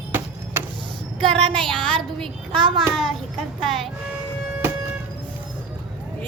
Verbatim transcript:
करा ना यार, तुम्ही का हे करताय?